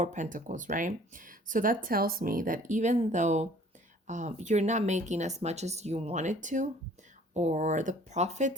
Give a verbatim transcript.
Four Pentacles, right? So that tells me that even though um, you're not making as much as you wanted to, or the profit